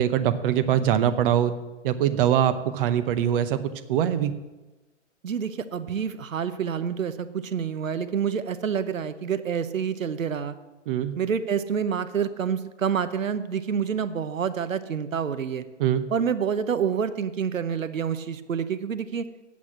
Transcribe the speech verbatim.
एक डॉक्टर के पास जाना पड़ा हो या कोई दवा आपको खानी पड़ी हो, ऐसा कुछ हुआ है अभी? जी देखिए, अभी हाल-फिलहाल में तो ऐसा कुछ नहीं हुआ है, लेकिन मुझे ऐसा लग रहा है कि अगर ऐसे ही चलते रहा, हुँ, मेरे टेस्ट में मार्क्स अगर कम स कम आते रहे ना, तो देखिए मुझे ना बहुत ज़्यादा चिंता हो रही है हुँ, और मैं बहुत ज़्यादा ओवरथिंकिंग करने लग गया हूँ इस चीज़ को लेके, क्योंकि देखिए